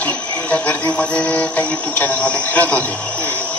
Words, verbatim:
गर्दीमध्ये काही युट्यूब चॅनलवाले फिरत होते.